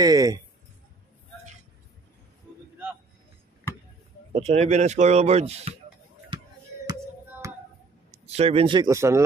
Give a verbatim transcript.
What's the name ng score mga birds? Serving six, usan